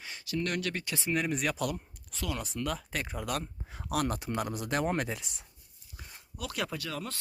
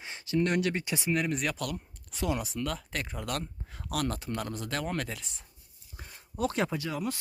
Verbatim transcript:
Şimdi önce bir kesimlerimizi yapalım. Sonrasında tekrardan anlatımlarımıza devam ederiz. Ok yapacağımız